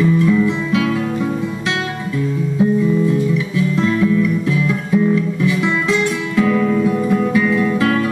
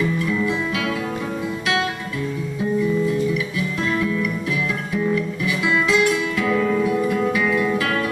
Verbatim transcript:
(no speech)